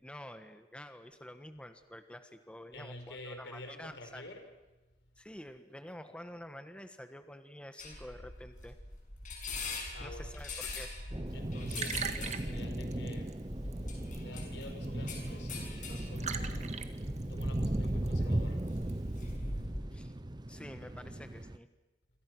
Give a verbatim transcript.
No, el Gago hizo lo mismo en el Superclásico. ¿En Veníamos el jugando de que una perdieron manera, contra sal- River? sí, veníamos jugando de una manera y salió con línea de cinco de repente. Ah, No se bueno. sabe por qué. Entonces, fíjate que le da miedo a los clásicos y Napoli tomó una postura muy conservadora. Sí, me parece que sí.